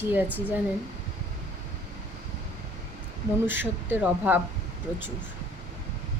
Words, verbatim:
কি আছে জানেন, মনুষ্যত্বের অভাব প্রচুর।